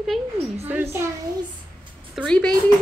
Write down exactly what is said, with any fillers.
Babies. There's Hi guys. Three babies